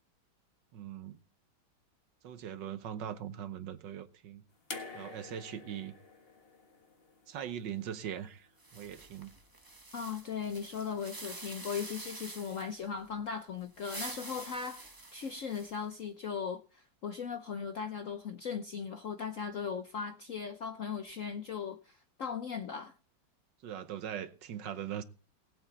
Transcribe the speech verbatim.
嗯，周杰伦、方大同他们的都有听，然后 S H E、蔡依林这些我也听。啊，对你说的我也是有听过，尤其是其实我蛮喜欢方大同的歌。那时候他去世的消息就，我身边的朋友大家都很震惊，然后大家都有发帖发朋友圈就悼念吧。是啊，都在听他的那